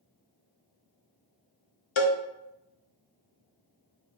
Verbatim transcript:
(no speech)